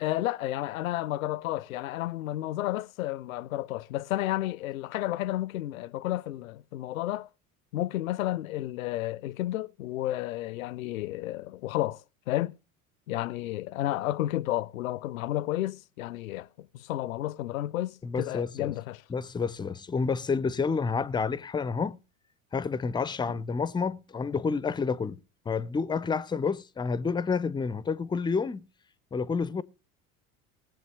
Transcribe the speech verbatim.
آه لا يعني انا ما جربتهاش، يعني انا من منظرها بس ما ما جربتهاش. بس انا يعني الحاجه الوحيده اللي ممكن باكلها في ال- في الموضوع ده ممكن مثلا ال- الكبده، ويعني آه، وخلاص فاهم. يعني انا اكل كبده اه، ولو كانت معموله كويس يعني، خصوصا لو معموله اسكندراني كويس بس تبقى بس جامده بس فشخ. بس بس بس قوم بس البس يلا، انا هعدي عليك حالا اهو. هاخدك نتعشى عند مصمت عنده كل الاكل ده كله. هتدوق اكل احسن، بص يعني هتدوق الاكل هتدمنه، هتاكل كل يوم ولا كل اسبوع.